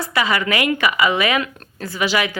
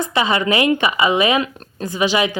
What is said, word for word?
та гарненька, але зважайте